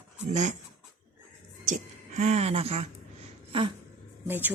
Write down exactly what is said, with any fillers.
และเจ็ดห้านะคะอ่ะในชุด